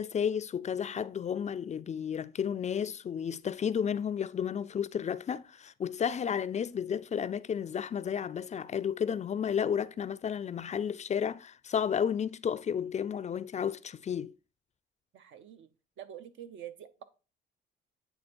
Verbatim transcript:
سايس وكذا حد هم اللي بيركّنوا الناس ويستفيدوا منهم، ياخدوا منهم فلوس الركنة، وتسهّل على الناس بالذات في الأماكن الزحمة زي عباس العقاد وكده، إن هم يلاقوا ركنة مثلًا لمحل في شارع صعب أوي إن أنتِ تُقفي قدّامه لو أنتِ عاوزة تشوفيه. ده حقيقي. لا باقول لِك إيه، هي دي